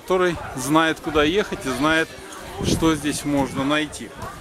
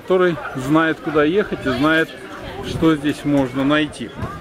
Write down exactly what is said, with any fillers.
который знает, куда ехать и знает, что здесь можно найти.